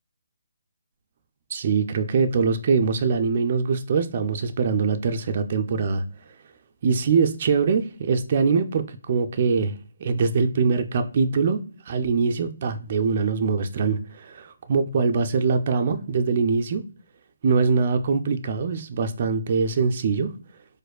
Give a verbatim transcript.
Sí, creo que todos los que vimos el anime y nos gustó, estábamos esperando la tercera temporada. Y sí, es chévere este anime porque como que eh, desde el primer capítulo al inicio, ta, de una nos muestran como cuál va a ser la trama desde el inicio. No es nada complicado, es bastante sencillo.